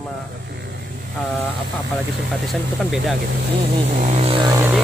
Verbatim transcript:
sama uh, apa apalagi simpatisan itu kan beda gitu. Mm-hmm. Nah jadi